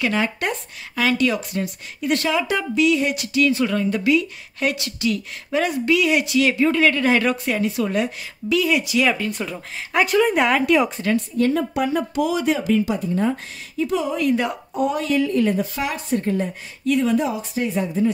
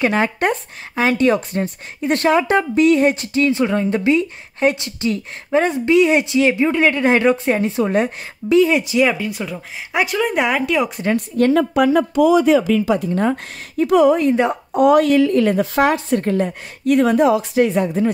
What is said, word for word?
can act as antioxidants. இது ஷார்ட்டா B H T ன்னு சொல்றோம். இந்த B H T whereas B H A butylated hydroxyanisole B H A அப்படினு சொல்றோம். Actually இந்த antioxidants என்ன பண்ண போகுது அப்படினு பாத்தீங்கன்னா இப்போ இந்த ஆயில் இல்ல இந்த ஃபேட்ஸ் இருக்குல்ல இது வந்து ஆக்சிடைஸ் ஆகுதுன்னு